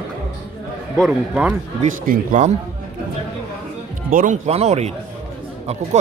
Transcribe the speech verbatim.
Borunk van, viszkink van. Borunk van, Orid? Akkor